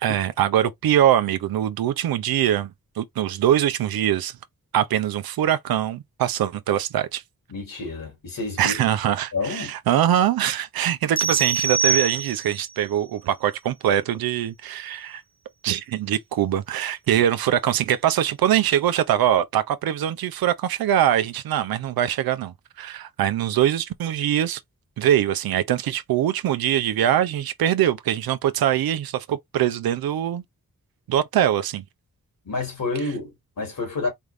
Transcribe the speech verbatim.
É, agora o pior, amigo, no do último dia, no- nos dois últimos dias, apenas um furacão passando pela cidade. Mentira. E vocês viram? Então, Aham. Então, tipo assim, a gente ainda teve, a gente disse que a gente pegou o pacote completo de, de, de Cuba. E aí era um furacão assim, que passou, tipo, quando a gente chegou, já tava, ó, tá com a previsão de furacão chegar. Aí a gente, não, mas não vai chegar não. Aí nos dois últimos dias veio, assim, aí tanto que, tipo, o último dia de viagem a gente perdeu, porque a gente não pôde sair, a gente só ficou preso dentro do, do hotel, assim. mas foi, mas foi furacão.